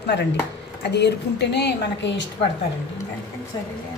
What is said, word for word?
మరండి అది ఎరుపు ఉంటేనే మనకి ఇష్టపడతారండి. సరే